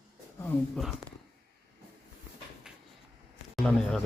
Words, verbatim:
Vamos lá.